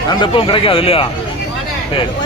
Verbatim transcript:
அந்த எப்பவும் கிடைக்காது இல்லையா? சரி.